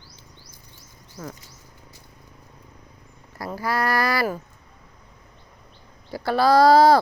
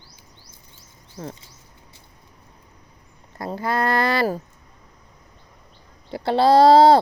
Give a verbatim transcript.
ถังทานเด็กกระลอก